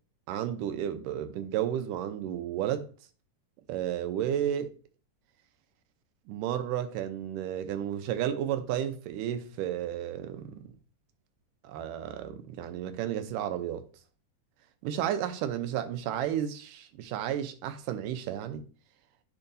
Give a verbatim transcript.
عنده إيه، ب- متجوز وعنده ولد. آه، ومرة كان كان شغال اوفر تايم في ايه في آه، يعني مكان غسيل عربيات. مش عايز احسن، مش ع- مش عايز مش عايش احسن عيشة يعني.